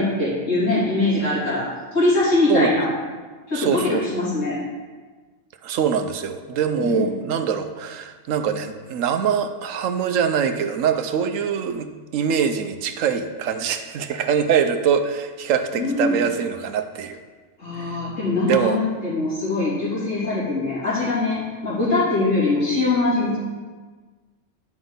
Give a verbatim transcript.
っていうね、イメージがあるから、鳥刺しみたいな、ちょっとドキドキしますね。そうなんですよ。でも、なんだろう、なんかね、生ハムじゃないけど、なんかそういうイメージに近い感じで考えると、比較的食べやすいのかなっていう。ああ、でも生ハムってもうすごい熟成されてね、味がね、まあ、豚っていうよりも塩の味に